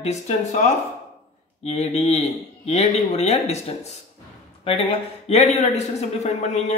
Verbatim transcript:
distance of A D. A D உடைய distance. ரைட்டுங்களா? A D உடைய distance எப்படி ஃபைண்ட் பண்ணுவீங்க?